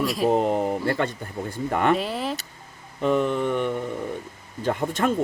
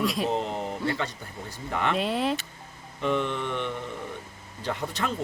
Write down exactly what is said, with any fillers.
오늘 네. 그 몇 가지 또 해보겠습니다. 네. 어, 이제 하도 창고